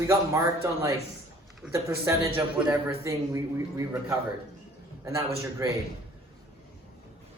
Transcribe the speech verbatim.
We got marked on like the percentage of whatever thing we, we, we recovered. And that was your grade.